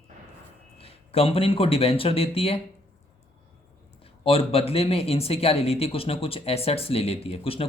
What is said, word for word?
company इनको debenture देती है और बदले में इनसे क्या ले लेती है, कुछ ना कुछ एसेट्स ले लेती है, कुछ ना